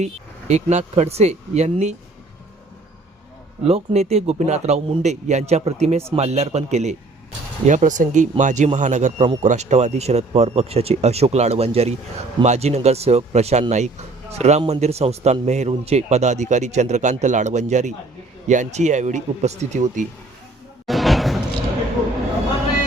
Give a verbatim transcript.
एकनाथ खडसे यांनी लोकनेते गोपीनाथराव मुंडे यांच्या प्रतिमेस माल्यार्पण केले। या प्रसंगी माजी महानगर प्रमुख राष्ट्रवादी शरद पवार पक्षाचे अशोक लाडवंजारी, माजी नगरसेवक प्रशांत नाईक, श्रीराम मंदिर संस्थान मेहरूनचे पदाधिकारी चंद्रकांत लाडवंजारी यांची यावेळी उपस्थिती होती।